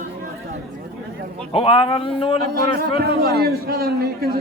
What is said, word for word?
O ağanın ne olup görüşmüyor mu?